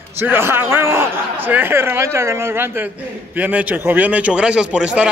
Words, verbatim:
Sí, ¡a huevo! Sí, revancha con los guantes. Bien hecho, hijo, bien hecho. Gracias por estar